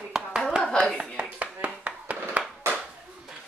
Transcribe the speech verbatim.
I love hugging you.